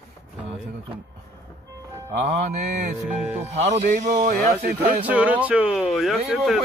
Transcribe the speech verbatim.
자, 네. 제가 좀 아, 네. 네. 지금 또 바로 네이버 예약센터에서. 그렇죠, 그렇죠. 예약센터.